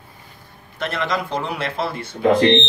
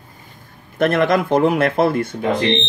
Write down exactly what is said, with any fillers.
Kita nyalakan volume level di sebelah sini.